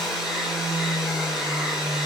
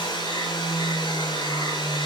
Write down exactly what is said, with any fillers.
(no speech)